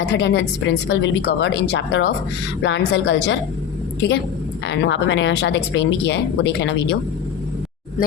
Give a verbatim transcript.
Method and it's principal will be covered in chapter of plant cell culture, ठीक है। And वहाँ पे मैंने शायद एक्सप्लेन भी किया है, वो देख लेना वीडियो।